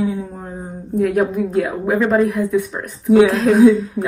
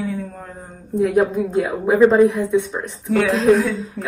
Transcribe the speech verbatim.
anymore then. Yeah, yeah, yeah. Everybody has this first. Yeah. Okay?